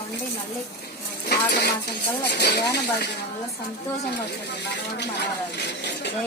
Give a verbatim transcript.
ఉండి మళ్ళీ మాఘ మాసం కల్లా కళ్యాణ భాగ్యం వల్ల సంతోషంగా వచ్చింది మనవాడు మనవరాలు.